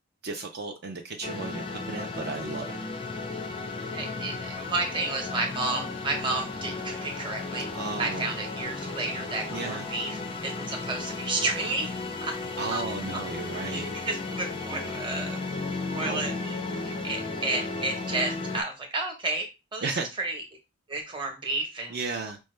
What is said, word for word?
difficult in the kitchen when you're cooking it, but I love it. It, it, my thing was my mom. My mom didn't cook it correctly. Oh. I found it years later that corned yeah. beef isn't supposed to be stringy. Oh no, you're right. You just put uh, boil it. It, it, it just. I was like, oh, okay. Well, this is pretty good corned beef, and yeah.